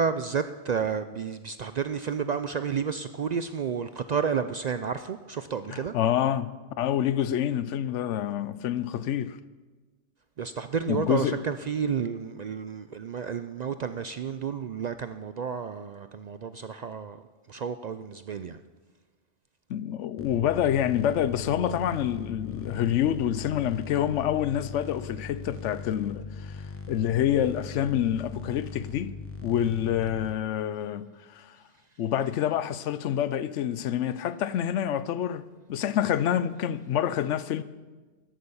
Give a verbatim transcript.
بالذات آه، بي- بيستحضرني فيلم بقى مشابه ليه بس كوري اسمه القطار إلى بوسان، عارفه؟ شفته قبل كده؟ اه اه وليه جزئين الفيلم ده, ده فيلم خطير. بيستحضرني برضه علشان والجزء كان فيه الم- الم- الم- الموتى الماشيين دول. لا كان الموضوع كان الموضوع بصراحة مشوق قوي بالنسبة لي يعني. وبدأ يعني بدأ بس هم طبعا ال- ال- هوليود والسينما الأمريكية هم أول ناس بدأوا في الحتة بتاعت ال- اللي هي الأفلام الأبوكاليبتيك دي وال وبعد كده بقى حصلتهم بقى بقية السينمات حتى احنا هنا يعتبر. بس احنا خدناها ممكن مرة خدناها في فيلم